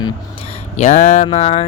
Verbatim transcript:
يا معشر